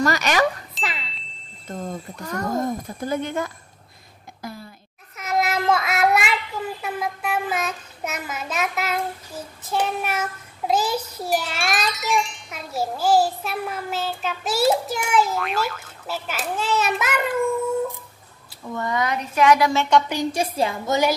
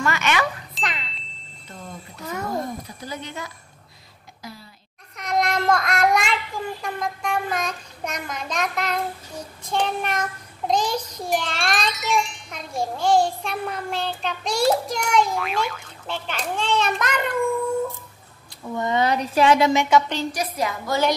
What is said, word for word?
Sama Elsa. Tuh, kata semua. Satu lagi, Kak. Uh, Assalamualaikum teman-teman. Selamat datang di channel Risya. Hari ini sama makeup Risya. Ini makeupnya yang baru. Wah, Risya ada makeup princess ya? Boleh